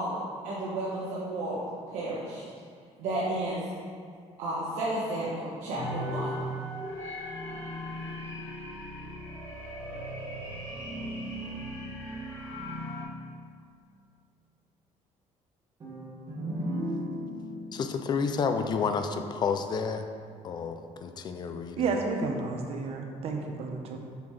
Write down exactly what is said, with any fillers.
and the weapons of war perish. That ends uh, Second Samuel chapter one. Sister Teresa, would you want us to pause there or continue reading? Yes, we can pause there. Thank you, Brother Joe.